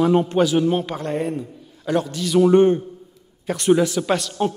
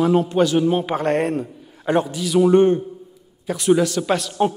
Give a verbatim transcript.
un empoisonnement par la haine. Alors disons-le, car cela se passe encore.